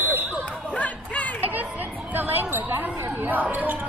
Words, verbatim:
I guess it's the language. I don't care if you know.